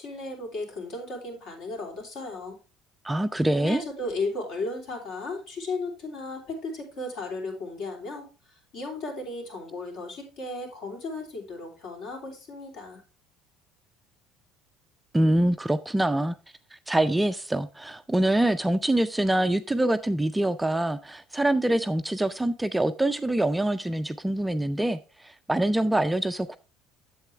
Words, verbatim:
신뢰 회복에 긍정적인 반응을 얻었어요. 아, 그래? 국내에서도 일부 언론사가 취재 노트나 팩트체크 자료를 공개하며 이용자들이 정보를 더 쉽게 검증할 수 있도록 변화하고 있습니다. 음, 그렇구나. 잘 이해했어. 오늘 정치 뉴스나 유튜브 같은 미디어가 사람들의 정치적 선택에 어떤 식으로 영향을 주는지 궁금했는데, 많은 정보 알려줘서